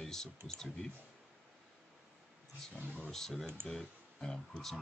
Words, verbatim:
is supposed to be. So I'm going to select that and I'm putting